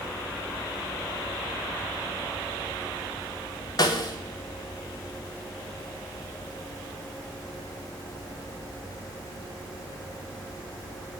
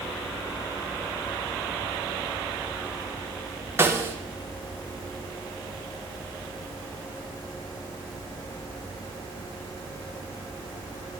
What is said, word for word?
(no speech)